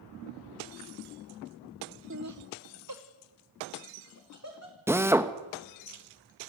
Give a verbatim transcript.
(no speech)